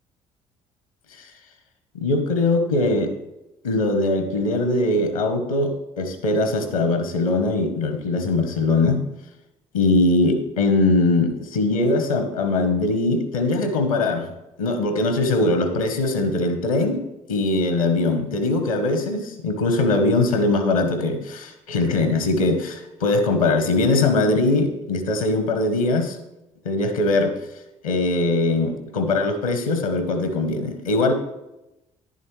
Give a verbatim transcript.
Yo creo que lo de alquiler de auto, esperas hasta Barcelona y lo alquilas en Barcelona. Y en, si llegas a, a Madrid, tendrías que comparar, no, porque no estoy seguro, los precios entre el tren y el avión. Te digo que a veces incluso el avión sale más barato que, que el tren, así que puedes comparar. Si vienes a Madrid y estás ahí un par de días, tendrías que ver, eh, comparar los precios, a ver cuál te conviene. E igual.